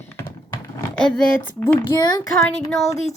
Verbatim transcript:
Evet, bugün Carnegie'nin olduğu